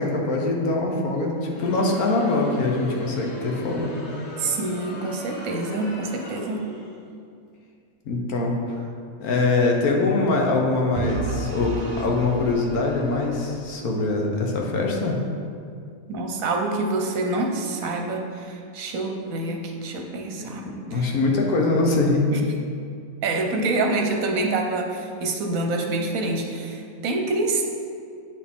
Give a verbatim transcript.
é capaz de dar uma folga, tipo o nosso carnaval, que a gente consegue ter folga. Sim, com certeza, com certeza. Então, é, tem alguma, mai- alguma mais, ou alguma curiosidade a mais sobre a- essa festa? Nossa, algo que você não saiba. Deixa eu ver aqui, deixa eu pensar. Acho muita coisa, eu não sei. É, porque realmente eu também estava estudando, acho bem diferente. Tem cristãos